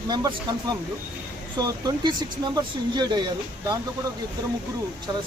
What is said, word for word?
Members confirmed. So twenty six members injured అయ్యారు. దాంట్లో కూడా ఇద్దరు ముగ్గురు చాలా